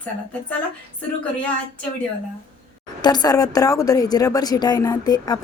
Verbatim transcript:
चला तर चला सुरू करूया आजच्या व्हिडिओला। तर सर्वात तर अगोदर हे जे रबर शीट आहे ना ते